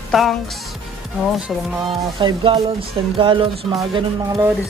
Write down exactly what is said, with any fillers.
tanks, no? Sa mga five gallons, ten gallons, mga ganun mga lodi.